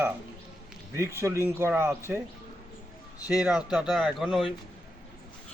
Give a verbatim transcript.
ব্রিক্সও link করা আছে, সেই রাস্তাটা এখনও